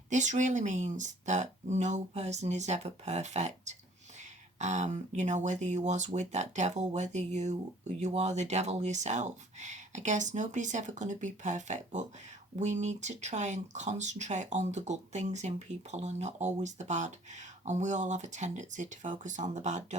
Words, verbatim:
This really means that no person is ever perfect. Um, you know, whether you was with that devil, whether you you are the devil yourself. I guess nobody's ever going to be perfect, but we need to try and concentrate on the good things in people and not always the bad. And we all have a tendency to focus on the bad, don't